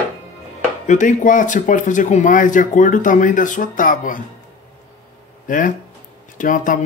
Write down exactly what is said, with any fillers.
Eu tenho quatro, você pode fazer com mais, de acordo com o tamanho da sua tábua. É? Se tiver uma tábua